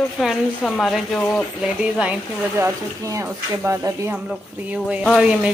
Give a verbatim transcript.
तो फ्रेंड्स हमारे जो लेडीज़ आई थी वो जा चुकी हैं, उसके बाद अभी हम लोग फ्री हुए और ये